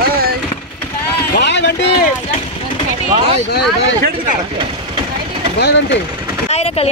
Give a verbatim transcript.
bye Bandi bye bye bye bye Bandi